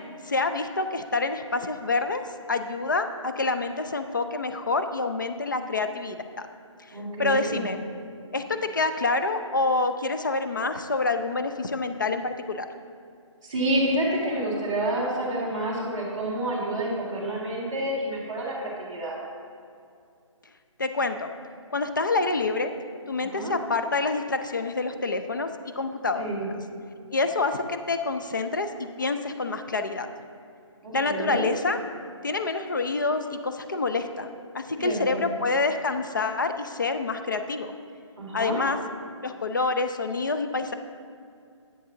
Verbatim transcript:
Se ha visto que estar en espacios verdes ayuda a que la mente se enfoque mejor y aumente la creatividad. Ok. Pero decime, ¿esto te queda claro o quieres saber más sobre algún beneficio mental en particular? Sí, fíjate que me gustaría saber más sobre cómo ayuda a enfocar la mente y mejora la creatividad. Te cuento, cuando estás al aire libre, tu mente se Ajá. aparta de las distracciones de los teléfonos y Sí, computadoras. Y eso hace que te concentres y pienses con más claridad. La ok, naturaleza tiene menos ruidos y cosas que molestan, así que el cierto. cerebro puede descansar y ser más creativo. Ajá. Además, los colores, sonidos y paisajes